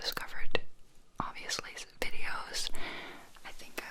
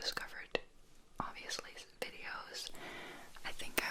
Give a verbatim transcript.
discovered, obviously, videos. I think I